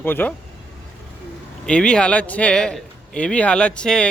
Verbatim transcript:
શકો છો એવી હાલત છે એવી હાલત છે